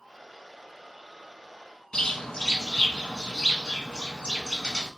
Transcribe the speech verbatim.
(no speech)